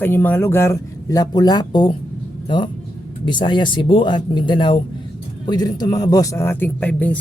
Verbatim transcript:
kanyang mga lugar, Lapu-Lapu, no? Visayas, Cebu at Mindanao. Pwede rin ito mga boss ang ating five